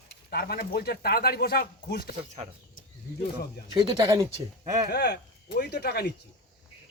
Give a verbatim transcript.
তার মানে বলছে তাড়াতাড়ি বসা ঘুষটা সব ছাড়া ভিডিও সব জানে সেই তো টাকা নিচ্ছে হ্যাঁ হ্যাঁ ওই তো টাকা নিচ্ছে